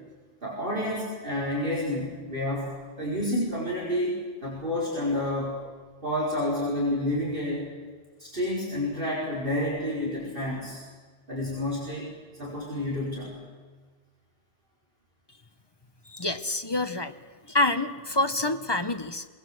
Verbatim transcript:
The audience uh, engagement way of the using community, the post and the polls also then leaving a streams interact directly with the fans. That is mostly supposed to YouTube channel. Yes, you're right. And for some families,